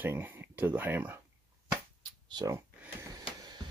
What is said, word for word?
to the hammer. So